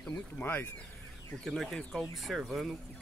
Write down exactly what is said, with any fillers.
muito mais, porque nós temos que ficar observando